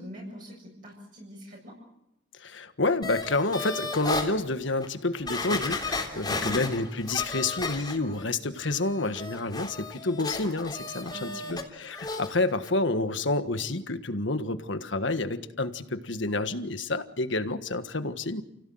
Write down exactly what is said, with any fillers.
même pour ceux qui participent discrètement? Ouais, bah, clairement, en fait, quand l'ambiance devient un petit peu plus détendue, heu, que même les plus discrets sourient ou restent présents, bah, généralement, c'est plutôt bon signe, hein, c'est que ça marche un petit peu. Après, parfois, on ressent aussi que tout le monde reprend le travail avec un petit peu plus d'énergie et ça, également, c'est un très bon signe.